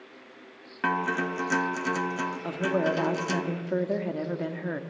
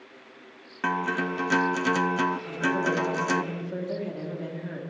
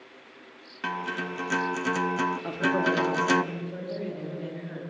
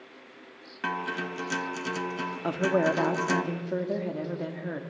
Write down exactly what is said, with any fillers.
of her whereabouts nothing further had ever been heard.